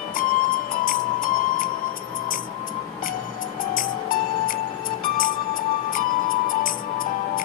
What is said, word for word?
(no speech)